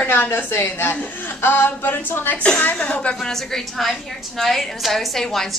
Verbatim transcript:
Fernando saying that. Um, but until next time, I hope everyone has a great time here tonight. And as I always say, wine's